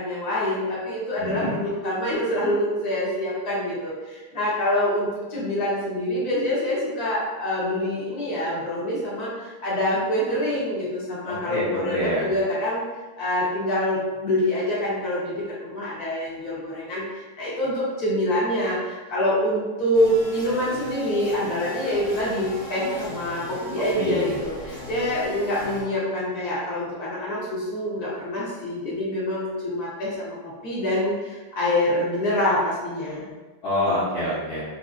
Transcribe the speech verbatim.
Yang lain, tapi itu adalah menu utama yang selalu saya siapkan gitu. Nah, kalau untuk cemilan sendiri biasanya saya suka, eee, beli ini ya, brownies sama ada kue kering gitu, sama kalau Oke, gorengan boleh. juga kadang, eee, tinggal beli aja kan kalau di dekat rumah ada yang jual gorengan. Nah, itu untuk cemilannya. Kalau untuk minuman sendiri andalannya ya itu tadi, teh sama kopi aja Kopi. gitu. Saya nggak menyiapkan kayak kalau untuk anak-anak susu nggak pernah sih, jadi memang cuma teh sama kopi dan air mineral pastinya. Oh, oke oke.